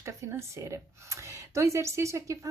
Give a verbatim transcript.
financeira. Então, o exercício aqui